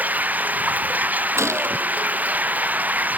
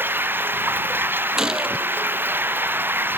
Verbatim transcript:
(no speech)